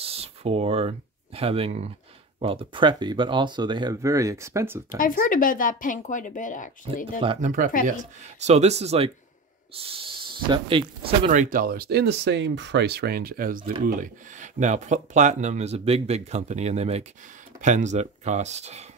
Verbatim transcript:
for having, well, the Preppy, but also they have very expensive pens. I've heard about that pen quite a bit, actually. The, the Platinum Preppy, Preppy, yes. So this is like seven, eight, seven or eight dollars, in the same price range as the Uli. Now, Pl Platinum is a big, big company, and they make pens that cost